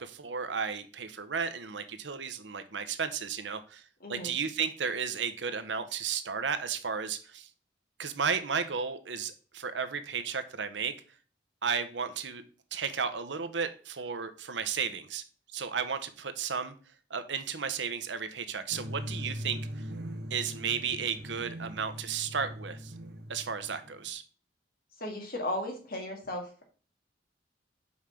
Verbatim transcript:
before I pay for rent and like utilities and like my expenses, you know? Like, do Mhm. you think there is a good amount to start at as far as because my my goal is for every paycheck that I make, I want to take out a little bit for for my savings. So I want to put some uh, into my savings every paycheck. So what do you think is maybe a good amount to start with as far as that goes? So you should always pay yourself